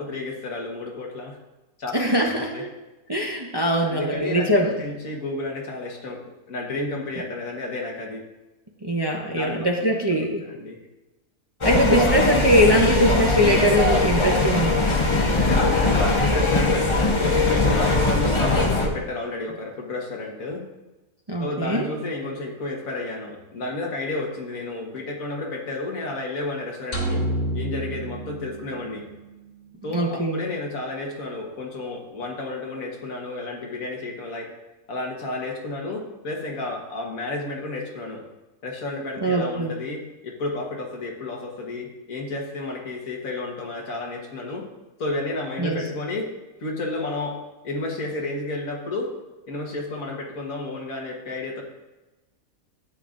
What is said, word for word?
Break ఇస్తారు వాళ్ళు మూడు పూట్ల. చాలా అవును. అందుకని నాకు నిజం. ఫస్ట్ నుంచి గూగుల్ అంటే చాలా ఇష్టం. నా డ్రీమ్ కంపెనీ అంటారు కదండీ! అదే నాకది. యాహ్! యాహ్! దాంట్లో పని డెఫినెట్‌లీ. చేయాలనుకుంటున్నానండి. అయితే బిజినెస్ అంటే ఎలాంటి బిజినెస్ రిలేటెడ్‌గా మీకు ఇంట్రెస్ట్ ఉంది? బిజినెస్ అంటే కొంచెం మా ఫ్రెండ్స్ వాళ్ళు పెట్టారు ఆల్రెడీ ఒక ఫుడ్ రెస్టారెంట్. So, okay. దాన్ని చూసి నేను కొంచెం ఎక్కువ ఇన్‌స్పైర్ అయ్యాను. దాని మీద ఒక ఐడియా వచ్చింది. నేను బీటెక్‌లో ఉన్నప్పుడే పెట్టారు. నేను అలా ఎళ్ళేవాడిని రెస్టారెంట్‌కి. ఏం జరిగేది మొత్తం తెలుసుకునేవాడిని. So, okay. అప్పుడే నేను చాలా నేర్చుకున్నాను. కొంచెం వంట వండడం కూడా నేర్చుకున్నాను. ఎలాంటి బిర్యానీ చేయటం లైక్ అలాంటి చాలా నేర్చుకున్నాను. ప్లస్ ఇంకా ఆ మేనేజ్‌మెంట్ కూడా నేర్చుకున్నాను. రెస్టారెంట్ పెడితే ఎలా ఓకే. ఉంటది? ఎప్పుడు ప్రాఫిట్ వస్తది? ఎప్పుడు లాస్ వస్తది? ఏం చేస్తే మనకి సేఫ్ వేలో ఉంటాం అని చాలా నేర్చుకున్నాను. సో, ఇవన్నీ నా మైండ్‌లో యెస్. పెట్టుకొని ఫ్యూచర్‌లో మనం ఇన్వెస్ట్ చేసే రేంజ్‌కెళ్ళినప్పుడు ఇన్వెస్ట్ చేసుకొని మనం పెట్టుకుందాం ఓన్‌గా అని చెప్పి ఐడియాతో